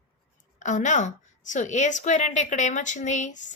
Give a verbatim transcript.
అవునా? సో, ఏ స్క్వేర్ అంటే ఇక్కడ ఏమొచ్చింది?